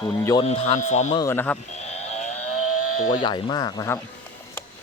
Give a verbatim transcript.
หุ่นยนต์ทรานส์ฟอร์เมอร์นะครับตัวใหญ่มากนะครับ